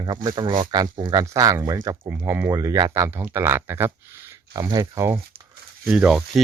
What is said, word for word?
นะครับไม่ต้องรอการปรุงการสร้างเหมือนกับกลุ่มฮอร์โมนหรือยาตามท้องตลาดนะครับทำให้เขามีดอกที่